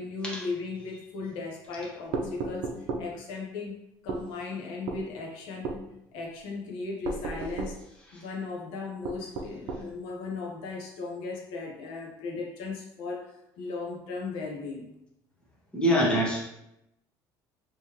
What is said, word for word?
you living with full despite obstacles, accepting combined and with action. Action create resilience. One of the most, uh, one of the strongest pred- uh, predictions for long-term well-being. Yeah, that's